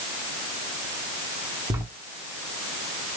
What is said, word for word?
(no speech)